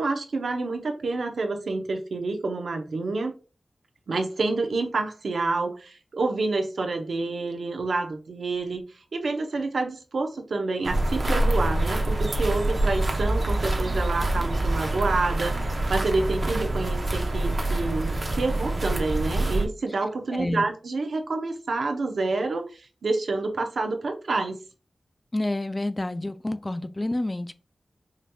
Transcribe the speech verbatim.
Eu acho que vale muito a pena até você interferir como madrinha, mas sendo imparcial, ouvindo a história dele, o lado dele e vendo se ele está disposto também a se perdoar, né, porque se houve traição, com certeza ela está muito magoada, mas ele tem que reconhecer que que que errou também, né, e se dar a É. oportunidade de recomeçar do zero, deixando o passado para trás. É verdade, eu concordo plenamente.